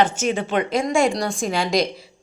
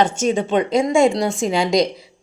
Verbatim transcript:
ചർച്ച ചെയ്തപ്പോൾ എന്തായിരുന്നു സിനാന്റെ